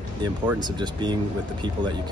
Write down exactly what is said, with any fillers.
the importance of just being with the people that you